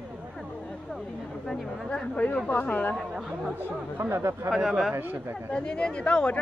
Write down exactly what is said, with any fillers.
在你们那回头报上来，他们俩在拍拍照还是在干？那宁宁，你到我这儿。